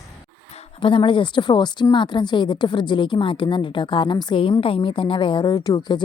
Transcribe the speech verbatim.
അപ്പോൾ നമ്മൾ just frosting മാത്രം ചെയ്തിട്ട് ഫ്രിഡ്ജിലേക്ക് മാറ്റുന്നുണ്ട് കേട്ടോ. കാരണം സെയിം ടൈമിൽ തന്നെ വേറൊരു ടു കെ ജി